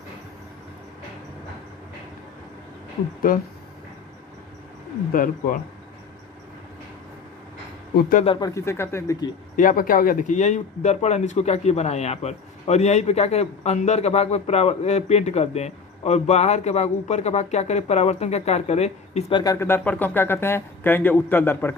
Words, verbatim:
उत्तर दर्पण। उत्तर दर्पण किसे कहते हैं? देखिए यहाँ पर क्या हो गया, देखिए यही दर्पण है, इसको क्या किए बनाए यहाँ पर, और यहीं पे क्या करें, अंदर का भाग पर पेंट कर दें और बाहर का भाग ऊपर का भाग क्या करे, परावर्तन का कार्य करे। इस प्रकार के दर्पण को हम क्या कहते हैं, कहेंगे उत्तल दर्पण